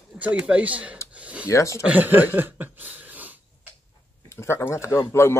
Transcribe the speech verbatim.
Tell your face. Yes, tell your face. In fact, I'm going to have to go and blow my